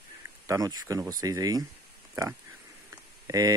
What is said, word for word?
tá notificando vocês aí, tá? É,